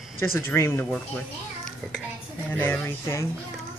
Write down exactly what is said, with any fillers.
Just a dream to work with. Okay. And yeah. everything.